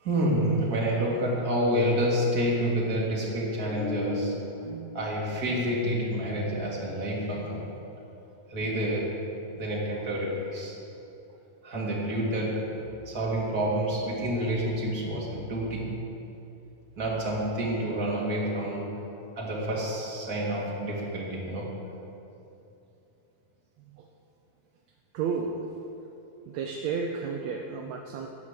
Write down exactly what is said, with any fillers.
Hmm. When I look at how elders stay together despite challenges, I feel they treated marriage as a lifelong commitment rather than a temporary phase. And they believed that solving problems within relationships was a duty, not something to run away from at the first sign of difficulty, you know. True, they stayed committed, uh, but some